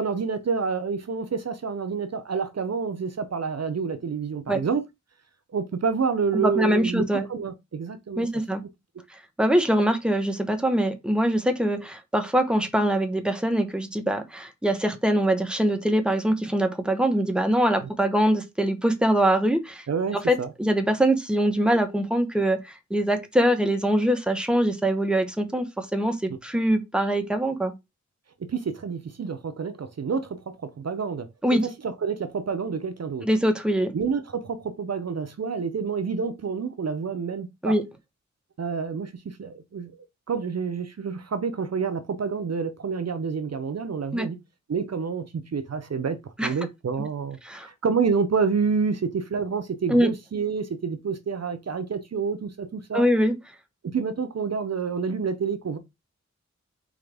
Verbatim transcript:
Un ordinateur, heu, ils font on fait ça sur un ordinateur, alors qu'avant on faisait ça par la radio ou la télévision, par Ouais. exemple. On peut pas voir le On voit pas le la même le chose, point ouais. commun. Exactement. Oui, c'est ça. Bah, oui, je le remarque, heu, je sais pas toi, mais moi, je sais que parfois quand je parle avec des personnes et que je dis: «Bah, il y a certaines, on va dire, chaînes de télé, par exemple, qui font de la propagande», on me dit: «Bah, non, la propagande, c'était les posters dans la rue» Ouais, et en c'est fait, ça. il y a des personnes qui ont du mal à comprendre que les acteurs et les enjeux, ça change et ça évolue avec son temps. Forcément, c'est Mmh. plus pareil qu'avant, quoi. Et puis, c'est très difficile de reconnaître quand c'est notre propre propagande. C'est Oui. facile de reconnaître la propagande de quelqu'un d'autre. Des autres, oui, oui. Mais notre propre propagande à soi, elle est tellement évidente pour nous qu'on la voit même pas. Oui. Heu, moi, je suis fla je quand j'ai je suis toujours frappé quand je regarde la propagande de la première guerre, deuxième guerre mondiale, on la voit, on Ouais. dit: «Mais comment ont-ils pu être assez bêtes pour tomber dedans? Comment ils n'ont pas vu? C'était flagrant, c'était Mmh. grossier, c'était des posters, heu, caricaturaux, tout ça, tout ça». Oui, oui. Et puis maintenant qu'on regarde, heu, on allume la télé, qu'on v